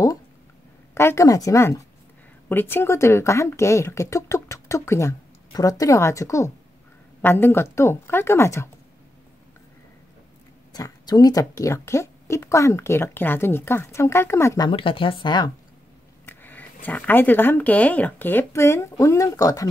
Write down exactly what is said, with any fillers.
깔끔하지만 우리 친구들과 함께 이렇게 툭툭툭툭 그냥 부러뜨려 가지고 만든 것도 깔끔하죠. 자, 종이접기 이렇게 잎과 함께 이렇게 놔두니까 참 깔끔하게 마무리가 되었어요. 자, 아이들과 함께 이렇게 예쁜 옷 눈꽃 한번